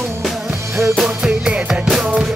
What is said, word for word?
Her boat ile de doğru